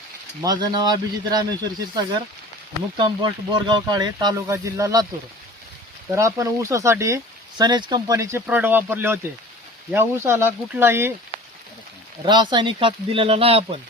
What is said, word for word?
माझं नाव अभिजित रामेश्वर क्षीरसागर, मुक्काम पोस्ट बोरगाव काळे, तालुका जिल्हा लातूर. तर आपण ऊसासाठी सनेज कंपनीचे प्रोडक्ट वापरले होते. या ऊसाला कुठलाही रासायनिक खत दिलेलं नाही आपण.